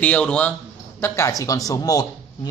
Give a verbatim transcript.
tiêu đúng không? Tất cả chỉ còn số một